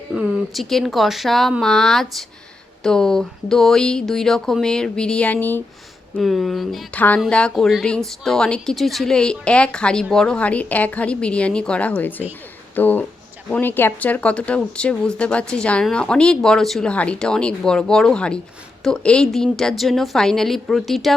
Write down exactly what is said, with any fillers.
Chicken কষা, মাছ, তো দই দুই রকমের, বিরিয়ানি, ঠান্ডা, কোল্ড ড্রিঙ্কস, তো অনেক কিছুই ছিল। এই এক হাঁড়ি, বড় হাঁড়ির এক হাঁড়ি বিরিয়ানি করা হয়েছে। তো ফোনে ক্যাপচার কতটা উঠছে বুঝতে পারছি জানো না, অনেক বড় ছিল হাঁড়িটা, অনেক বড় বড় হাঁড়ি। তো এই দিনটার জন্য ফাইনালি প্রতিটা